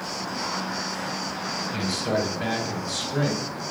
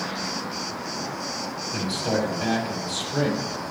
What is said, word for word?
And he started back in the spring.